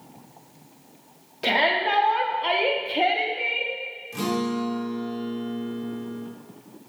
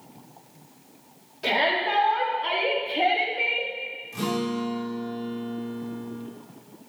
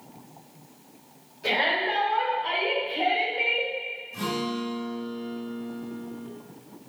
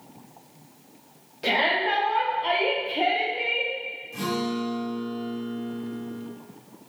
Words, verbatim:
ten dollars? Are you kidding me?